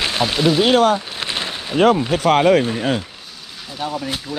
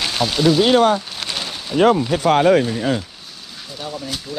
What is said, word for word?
ดึงไปอีกนะมาเยิ่มเฮ็ดฟ้าเลยมันนี่เออเขาก็ไปในชู